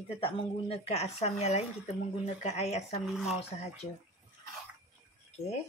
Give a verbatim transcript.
Kita tak menggunakan asam yang lain, kita menggunakan air asam limau sahaja. Okey.